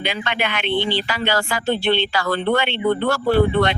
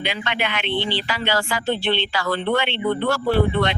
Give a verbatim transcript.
Dan pada hari ini tanggal satu Juli tahun dua ribu dua puluh dua